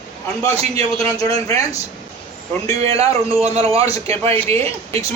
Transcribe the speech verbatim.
Unboxing చేయబోతున్నాను చూడండి friends. రెండు వేల రెండు వందల వాట్స్ కెపాసిటీ సిక్స్